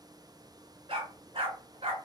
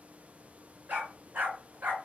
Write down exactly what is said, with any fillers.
(no speech)